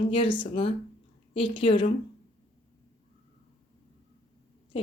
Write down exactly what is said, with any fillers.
yarısını ekliyorum.